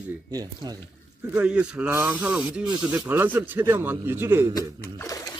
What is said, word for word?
예, 맞아요. 그러니까 이게 살랑살랑 움직이면서 내 밸런스를 최대한 유지를 해야 돼. 음.